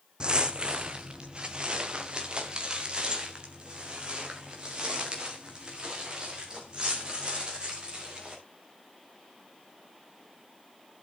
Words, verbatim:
(no speech)